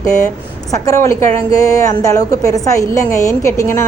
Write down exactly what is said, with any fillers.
சக்கரவள்ளி கிழங்கு அந்த அளவுக்கு பெருசாக இல்லைங்க. ஏன்னு கேட்டிங்கன்னா